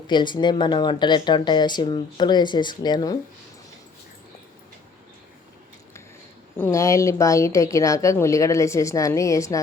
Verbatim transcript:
తెలిసిందే మన వంటలు ఎట్లా ఉంటాయో, సింపుల్గా వేసేసుకున్నాను. ఆయిల్ని బాగా హీట్ ఎక్కినాక ఉల్లిగడ్డలు వేసేసిన, అన్నీ వేసినాక